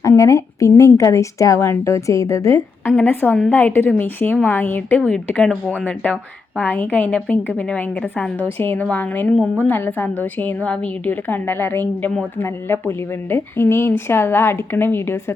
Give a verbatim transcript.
അങ്ങനെ പിന്നെ എനിക്കത് ഇഷ്ടമാവാണ് കേട്ടോ ചെയ്തത്. അങ്ങനെ സ്വന്തമായിട്ടൊരു മെഷീൻ വാങ്ങിയിട്ട് വീട്ടിലേക്കാണ് പോകുന്നത് കേട്ടോ. വാങ്ങി കഴിഞ്ഞപ്പോൾ എനിക്ക് പിന്നെ ഭയങ്കര സന്തോഷമായിരുന്നു. വാങ്ങുന്നതിന് മുമ്പും നല്ല സന്തോഷമായിരുന്നു. ആ വീഡിയോയിൽ കണ്ടാൽ അറിയാം എൻ്റെ മുഖത്ത് നല്ല പൊലിവുണ്ട്. ഇനി ഇൻഷാ അല്ലാഹ് അടിക്കുന്ന വീഡിയോസ്